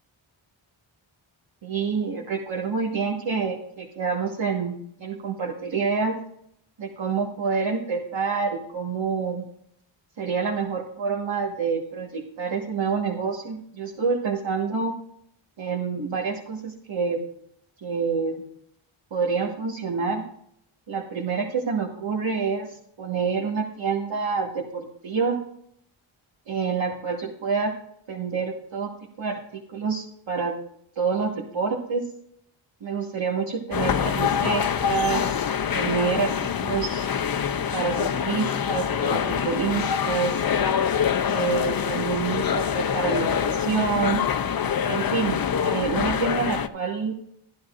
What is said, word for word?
Sí, recuerdo muy bien que, que quedamos en, en compartir ideas de cómo poder empezar y cómo sería la mejor forma de proyectar ese nuevo negocio. Yo estuve pensando en varias cosas que, que podrían funcionar. La primera que se me ocurre es poner una tienda deportiva en la cual yo pueda vender todo tipo de artículos para todos los deportes. Me gustaría mucho tener camisetas, tener artículos para ciclistas, para futbolistas, eh, tenis para natación, en fin, eh, una tienda en la cual